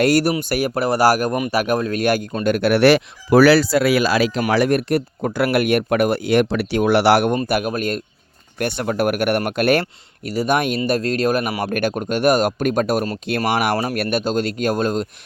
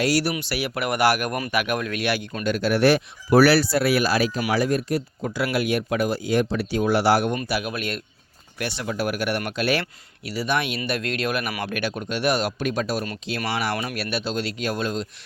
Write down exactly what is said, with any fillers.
கைதும் செய்யப்படுவதாகவும் தகவல் வெளியாகி கொண்டிருக்கிறது. புழல் சிறையில் அடைக்கும் அளவிற்கு குற்றங்கள் ஏற்படு ஏற்படுத்தி உள்ளதாகவும் தகவல் பேசப்பட்டு வருகிறது. மக்களே, இதுதான் இந்த வீடியோவில் நம்ம அப்டேட்டாக கொடுக்குறது. அது அப்படிப்பட்ட ஒரு முக்கியமான ஆவணம். எந்த தொகுதிக்கு எவ்வளவு